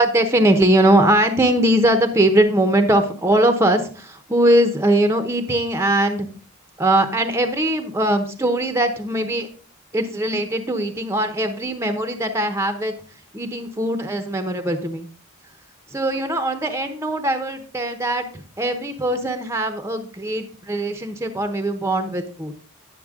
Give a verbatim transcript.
Uh, definitely, you know, I think these are the favorite moment of all of us who is, uh, you know, eating and uh, and every um story that maybe it's related to eating or every memory that I have with eating food is memorable to me. So, you know, on the end note, I will tell that every person have a great relationship or maybe bond with food.